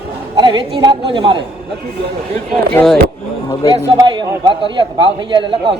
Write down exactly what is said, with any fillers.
અરે વેચી નાખવો છે મારે. તેરસો ભાઈ ભાવ થઈ જાય એટલે લખાવ.